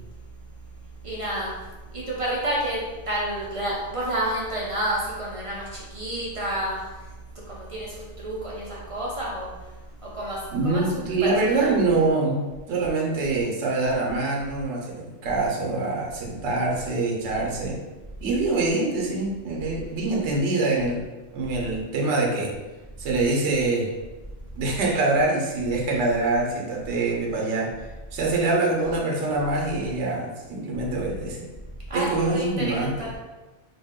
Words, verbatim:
Y nada, y tu perrita que tal, la, vos la vas entrenada así cuando era más chiquita, tú como tiene sus trucos y esas cosas, o, o cómo, cómo es su La verdad no, solamente sabe dar la mano, hacer caso, a sentarse, echarse, y es bien obediente, sí, bien entendida en el, en el tema de que se le dice deja de ladrar y si deja de ladrar, siéntate, ve para allá. O sea, se le habla como una persona más y ella simplemente obedece. Ah, es muy inteligente.